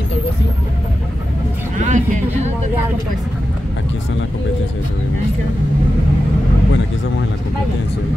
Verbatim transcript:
Algo así. Ah, genial, no te preocupes. Aquí están las competencias de subir. Bueno, aquí estamos en la competencia.